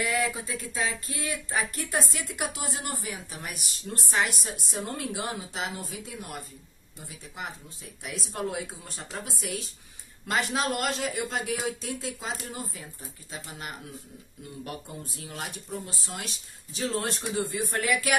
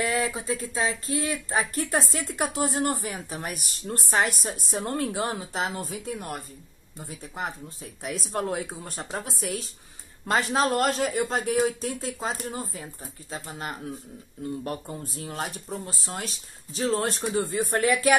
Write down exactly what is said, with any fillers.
É, quanto é que tá aqui? Aqui tá cento e quatorze reais e noventa centavos, mas no site, se eu não me engano, tá noventa e nove reais, noventa e quatro reais, não sei. Tá esse valor aí que eu vou mostrar pra vocês. Mas na loja eu paguei oitenta e quatro reais e noventa centavos, que tava na, num balcãozinho lá de promoções. De longe, quando eu vi, eu falei, eu quero